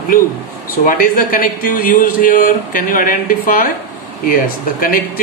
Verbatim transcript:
Blue. So what is the connective used here? Can you identify? Yes, the connective